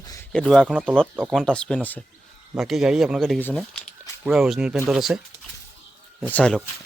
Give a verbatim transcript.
এই দুৱাৰখনৰ তলত অকণমান টাচ পেইণ্ট আছে। বাকী গাড়ী আপোনালোকে দেখিছেনে পুৰা অৰিজিনেল পেইণ্টত আছে। চাই লওক।